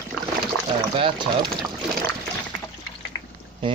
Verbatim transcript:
uh, bathtub.